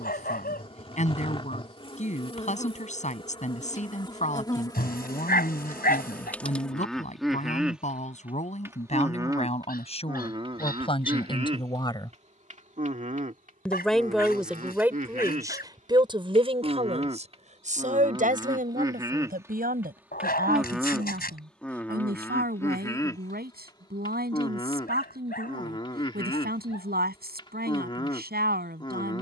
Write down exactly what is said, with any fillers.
of fun, and there were few pleasanter sights than to see them frolicking on a warm moonlit evening when they looked like brown balls rolling and bounding around on the shore or plunging into the water. The rainbow was a great bridge built of living colours, so dazzling and wonderful that beyond it the eye could see nothing, only far away a great, blinding, sparkling glory where the fountain of life sprang up in a shower of diamonds.